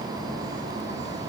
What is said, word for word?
(no speech)